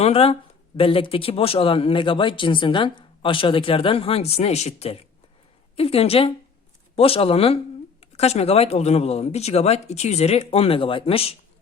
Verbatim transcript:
Sonra bellekteki boş alan megabayt cinsinden aşağıdakilerden hangisine eşittir? İlk önce boş alanın kaç megabayt olduğunu bulalım. bir gigabayt iki üzeri on megabaytmış.